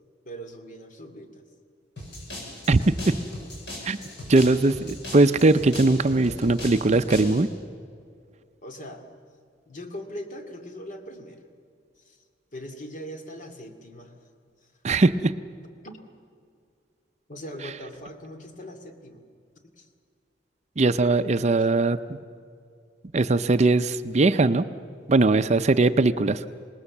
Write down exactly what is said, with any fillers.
pero son bien absurditas. Yo no sé si- ¿Puedes creer que yo nunca me he visto una película de Scary Movie? O sea, yo completa creo que es la primera, pero es que ya vi hasta la séptima. O sea, what the fuck, ¿cómo que hasta la séptima? Y esa, esa, esa serie es vieja, ¿no? Bueno, esa serie de películas.